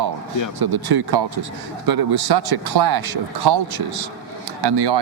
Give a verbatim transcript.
Yeah. So the two cultures. But it was such a clash of cultures, and the